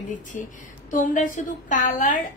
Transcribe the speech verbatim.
দিচ্ছি। তোমরা শুধু কালার